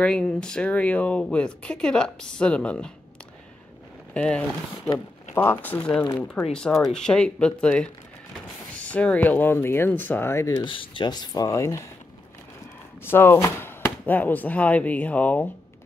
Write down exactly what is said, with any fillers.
grain cereal with Kick It Up cinnamon. And the box is in pretty sorry shape, but the cereal on the inside is just fine. So that was the Hy-Vee haul.